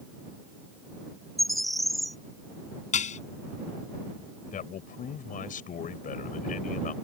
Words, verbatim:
that will prove my story better than any amount.